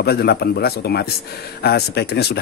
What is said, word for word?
dan delapan belas otomatis uh, spekernya sudah